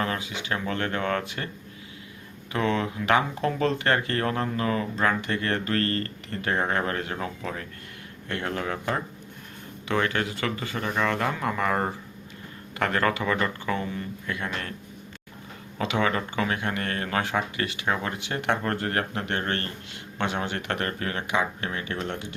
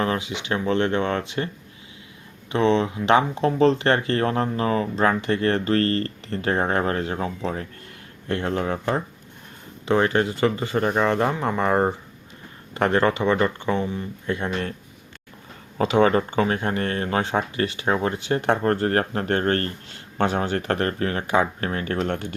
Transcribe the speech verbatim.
System বলে দেওয়া আছে। তো দাম কম বলতে আর কি অন্যান্য ব্র্যান্ড থেকে দুই তিন টাকা অ্যাভারেজে কম পড়ে, এই হলো ব্যাপার। তো এটা যে চোদ্দোশো টাকা দাম আমার তাদের অথবা ডট কম এখানে অথবা ডট কম এখানে নয়শো আটত্রিশ টাকা পড়েছে। তারপর যদি আপনাদের ওই মাঝামাঝি তাদের বিভিন্ন কার্ড পেমেন্ট এগুলো